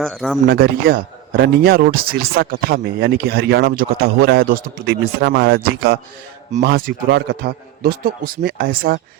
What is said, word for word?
Ramnagariya Raniya road Sirsa कथा में, यानी कि हरियाणा में जो कथा हो रहा है दोस्तों प्रदीप मिश्रा महाराज जी का महाशिवपुराण कथा, दोस्तों उसमें ऐसा